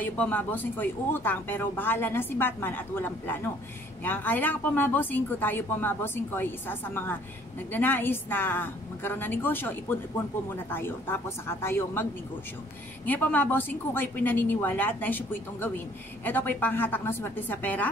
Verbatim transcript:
Kayo po mga bossing ko ay uutang pero bahala na si Batman at walang plano. Yan, kailangan po mga bossing ko, tayo po mga bossing ko ay isa sa mga nagnanais na magkaroon ng negosyo, ipon-ipon po muna tayo. Tapos saka tayo magnegosyo. Ngayon po mga bossing ko, kayo po naniniwala at naisyo po itong gawin. Ito po ay panghatak ng swerte sa pera.